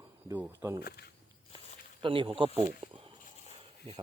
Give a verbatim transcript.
ดูต้นต้นนี้ผมก็ปลูกนี่ครับ